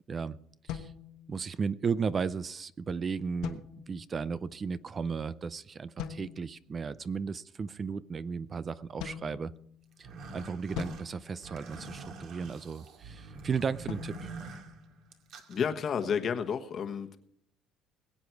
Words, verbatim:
ja, muss ich mir in irgendeiner Weise s überlegen, wie ich da in 'ne Routine komme, dass ich einfach täglich mehr zumindest fünf Minuten irgendwie 'n paar Sachen aufschreibe, einfach um die Gedanken besser festzuhalten und zu strukturieren. Also, vielen Dank für den Tipp. Ja klar, sehr gerne doch. Ähm